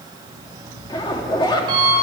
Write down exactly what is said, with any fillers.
(no speech)